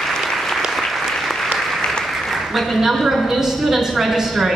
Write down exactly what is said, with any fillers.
With a number of new students registering,